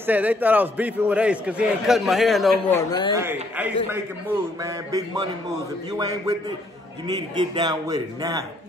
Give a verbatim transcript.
Said they thought I was beefing with Ace because he ain't cutting my hair no more, man. Hey, Ace making moves, man. Big money moves. If you ain't with it, you need to get down with it now.